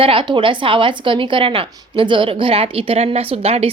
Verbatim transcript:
जरा थोडासा आवाज कमी करा ना, जर घरात इतरांना सुद्धा